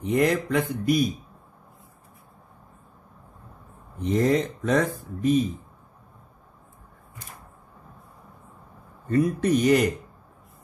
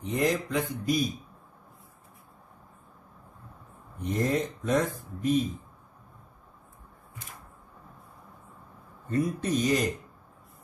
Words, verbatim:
A plus D. A plus D into A